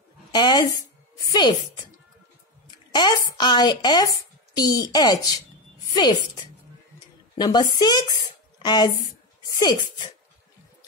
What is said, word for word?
as fifth. F I F T H, fifth. Number six as sixth.